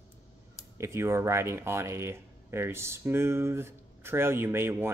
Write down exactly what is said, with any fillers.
If you are riding on a very smooth trail, you may want